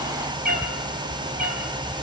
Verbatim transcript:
(no speech)